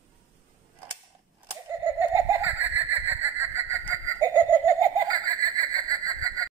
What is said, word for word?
(no speech)